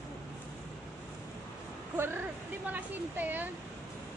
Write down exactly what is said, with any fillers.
Gur, hindi mo na sinte yan.